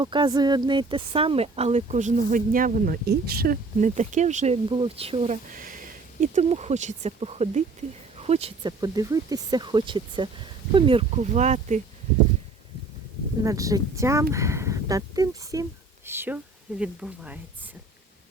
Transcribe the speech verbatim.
Показує одне і те саме, але кожного дня воно інше, не таке вже, як було вчора. І тому хочеться походити, хочеться подивитися, хочеться поміркувати над життям, над тим всім, що відбувається.